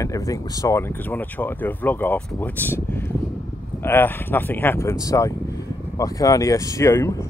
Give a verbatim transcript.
and everything was silent, because when I tried to do a vlog afterwards, uh, nothing happened. So I can only assume